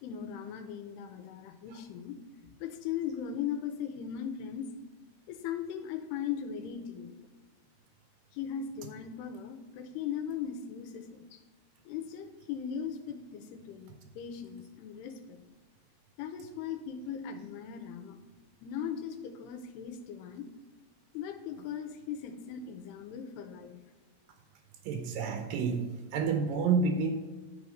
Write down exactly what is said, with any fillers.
you know, Rama being the avatar of Vishnu, but still growing up as a human prince is something I find very deep. He has divine power, but he never misuses it. Instead, he lives with discipline, patience, and respect. That is why people admire Rama, not just because he is divine, but because he sets an example for life. Exactly. And the bond between